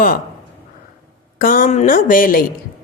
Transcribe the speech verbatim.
காம்னா வேலை.